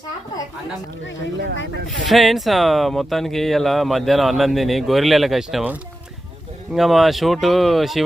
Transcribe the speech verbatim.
Friends మొత్తానికి ఇలా మధ్యాహ్నం అన్నం తిని గొర్రెలకు వచ్చినాము. ఇంకా మా షూటు శివ